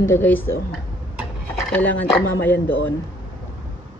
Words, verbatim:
Ganda guys, oh. Kailangan tumama yan doon.